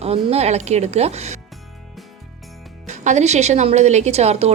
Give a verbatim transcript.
ഒന്ന് ഇളക്കിയെടുക്കുക. അതിനുശേഷം നമ്മളിതിലേക്ക് ചേർത്ത്